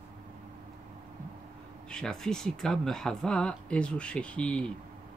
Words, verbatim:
שהפיזיקה מהווה איזושהי